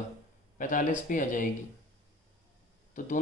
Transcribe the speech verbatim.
पैंतालीस पे आ जाएगी। तो दोनों